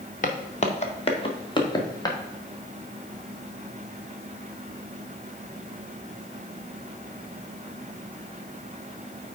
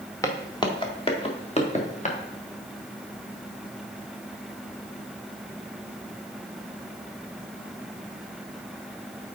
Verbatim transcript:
(no speech)